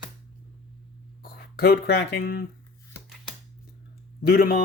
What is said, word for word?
Code Cracking, Ludamon.